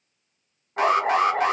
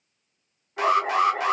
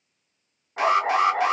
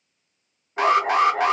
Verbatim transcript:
(no speech)